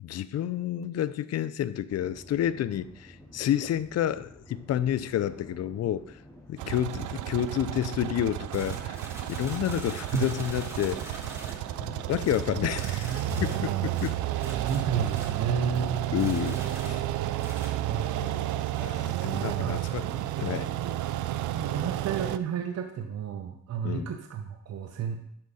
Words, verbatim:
自分が受験生の時はストレートに推薦か一般入試かだったけども、共通、共通テスト利用とかいろんなのが複雑になってわけわかんない。ああ、そうなんですね。うん。まあまあ、集まってね。あの大学に入りたくても、あの、いくうん。つかのこう、選